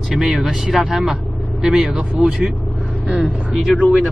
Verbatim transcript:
前面有个西大滩嘛，那边有个服务区，嗯，你就路边的